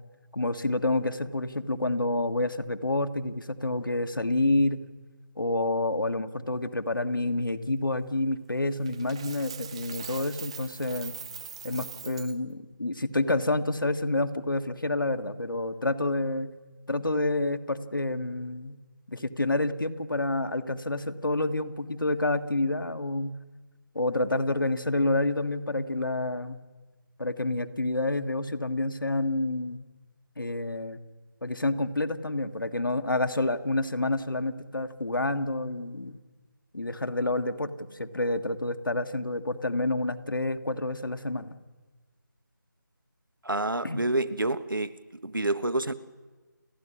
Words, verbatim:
como si lo tengo que hacer, por ejemplo, cuando voy a hacer deporte, que quizás tengo que salir, o, o a lo mejor tengo que preparar mi- mis equipos aquí, mis pesos, mis máquinas y, y todo eso. Entonces, es más, eh, y si estoy cansado, entonces a veces me da un poco de flojera, la verdad, pero trato de, trato de, espar- em, de gestionar el tiempo para alcanzar a hacer todos los días un poquito de cada actividad, o, o tratar de organizar el horario también para que la, para que mis actividades de ocio también sean, eh, para que sean completas también, para que no haga sola, una semana solamente estar jugando y, y dejar de lado el deporte. Siempre trato de estar haciendo deporte al menos unas tres, cuatro veces a la semana. Ah, bebé, yo, eh, videojuegos en